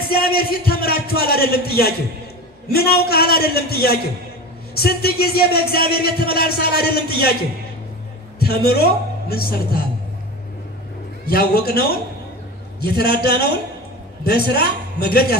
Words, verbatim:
እግዚአብሔር ፊት ተምራችኋል አይደለም ጥያቄው ምን አውቀሃል አይደለም ጥያቄው ስንት ጊዜ በእግዚአብሔር ቤት ተመላልሰሃል አይደለም ጥያቄው ተምሮ ምን ሰርተሃል ያወቅነውን የተራዳነውን በስራ መግለጥ